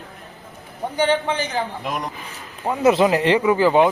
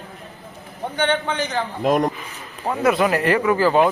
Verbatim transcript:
પંદરસો ને એક રૂપિયા ભાવ